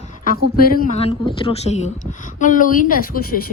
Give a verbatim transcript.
Aku bareng manganku terus ya. Ngeluhin dasku sih.